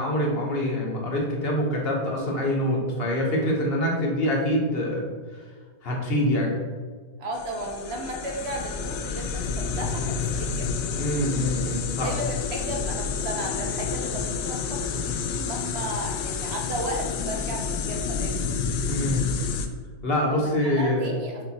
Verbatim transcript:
عمري عمري ما قريت كتاب وكتبت أصلًا أي note، فهي فكرة إن أنا أكتب دي أكيد هتفيد يعني. آه طبعًا، ولمّا ترجع للnote اللي أنت كتبتها هتفتكر. إمم، إمم، إمم، صح. دايمًا الحاجة أنا مقتنعة إن الحاجة اللي بافتكرها مهما يعني عدّى وقت بارجع أفتكرها تاني. إمم. لأ بُصّي، رجعتني